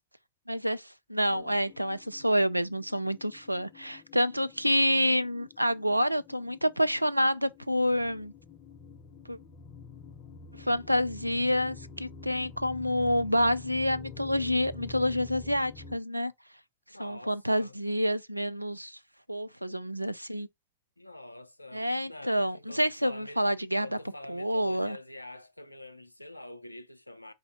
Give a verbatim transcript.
Mas essa. Não, é, então essa sou eu mesmo, não sou muito fã. Tanto que hum, agora eu tô muito apaixonada por, por fantasias que têm como base a mitologia, mitologias asiáticas, né? São Nossa, fantasias menos fofas, vamos dizer assim. nossa. É, Não, então, porque não quando sei tu se você fala, ouviu falar de Guerra quando da tu fala Papoula. mitologia asiática, eu me lembro de, sei lá, o Grito chamado.